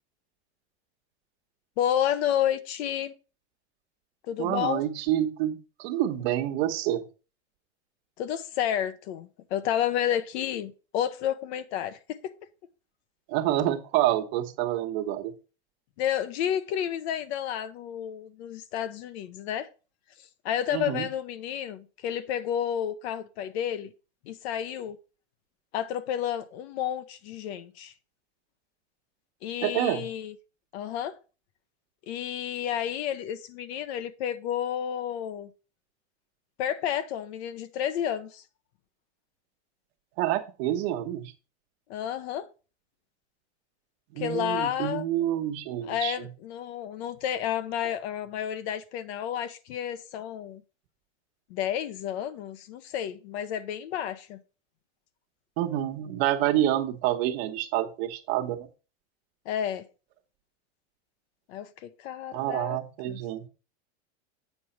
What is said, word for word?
Boa noite, tudo Boa bom? noite, tu- tudo bem, e você? Tudo certo. Eu tava vendo aqui outro documentário Qual que você estava lendo agora? de de crimes ainda lá no, nos Estados Unidos, né? Aí eu tava vendo Uhum. um menino que ele pegou o carro do pai dele e saiu atropelando um monte de gente. É, é. E, aham. E aí ele- esse menino ele pegou perpétua, um menino de treze anos. Caraca, treze anos. Aham. Que Meu lá Deus, É, gente. não, não tem, a, mai- a maioridade penal acho que são dez anos, não sei, mas é bem baixa. Uhum. Vai variando, talvez, né, de estado para estado, né? É. Aí eu fiquei, Caraca, caracas. gente.